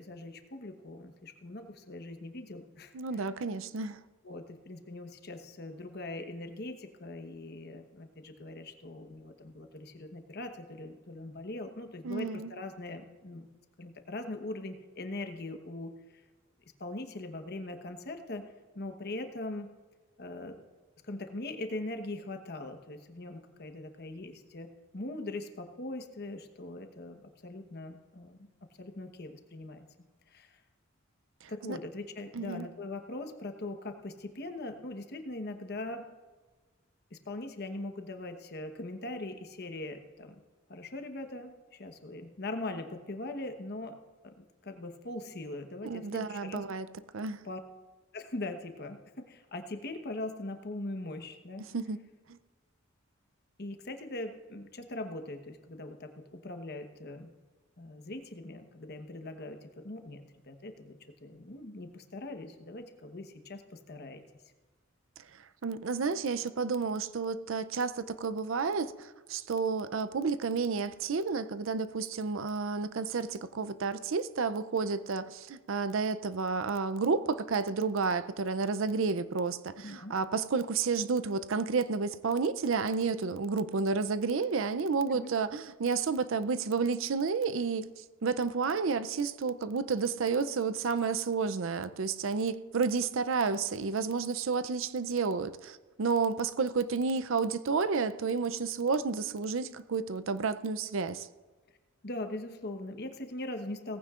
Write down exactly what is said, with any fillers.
зажечь публику, он слишком много в своей жизни видел. Ну да, конечно. Вот, и, в принципе, у него сейчас другая энергетика, и, опять же, говорят, что у него там была то ли серьезная операция, то ли, то ли он болел. Ну, то есть бывает просто М. разные, ну, скажем так, разный уровень энергии у исполнителя во время концерта, но при этом, э, скажем так, мне этой энергии хватало. То есть в нем какая-то такая есть э, мудрость, спокойствие, что это абсолютно, э, абсолютно окей воспринимается. Так вот, Зна отвечая, да, на Мгм. твой вопрос про то, как постепенно, ну, действительно, иногда исполнители, они могут давать э, комментарии из серии, там, хорошо, ребята, сейчас вы нормально подпевали, но э, как бы в полсилы, давайте в Да, следующий раз бывает такое. по... Да, типа, а теперь, пожалуйста, на полную мощь, да. И, кстати, это м, часто работает, то есть когда вот так вот управляют э, э, зрителями, когда им предлагают, типа, ну, нет, ребята, это вы что-то не постарались, давайте-ка вы сейчас постараетесь. М, знаешь, я еще подумала, что вот э, часто такое бывает, что э, публика менее активна, когда, допустим, э, на концерте какого-то артиста выходит э, э, до этого э, группа какая-то другая, которая на разогреве просто. Мгм. А поскольку все ждут вот конкретного исполнителя, а не эту группу на разогреве, они могут Мгм. э, не особо-то быть вовлечены, и в этом плане артисту как будто достается вот самое сложное. То есть они вроде и стараются, и, возможно, все отлично делают, но поскольку это не их аудитория, то им очень сложно заслужить какую-то вот обратную связь. Да, безусловно. Я, кстати, ни разу не сталкивалась